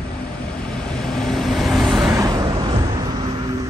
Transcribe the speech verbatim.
(no speech)